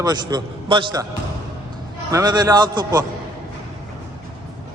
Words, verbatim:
Başlıyor. Başla. Mehmet Ali al topu.